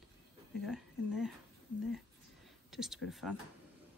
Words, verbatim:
There you go, in there, in there. Just a bit of fun.